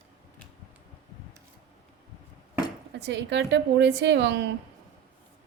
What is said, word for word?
আচ্ছা, এই কার্ডটা পড়েছে এবং